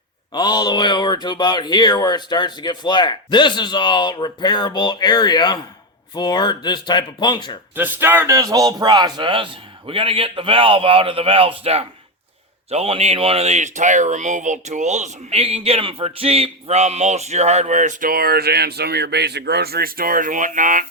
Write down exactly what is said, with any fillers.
all the way over to about here where it starts to get flat. This is all repairable area for this type of puncture. To start this whole process, we got to get the valve out of the valve stem. So we'll need one of these tire removal tools. You can get them for cheap from most of your hardware stores and some of your basic grocery stores and whatnot.